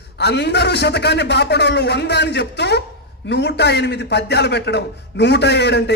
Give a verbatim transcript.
అందరూ శతకాన్ని బాపడోళ్ళు వంద అని చెప్తూ నూట ఎనిమిది పద్యాలు పెట్టడం, నూట ఏడు అంటే